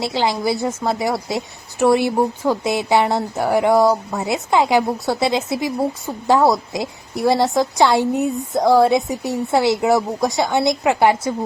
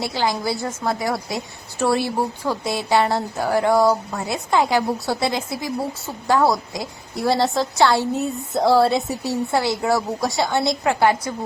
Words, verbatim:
अनेक लँग्वेजेसमध्ये होते, story books होते, त्यानंतर बरेच काय काय बुक्स होते, रेसिपी बुक्ससुद्धा होते, इवन असं चायनीज रेसिपींचं वेगळं बुक, अशा अनेक प्रकारचे बुक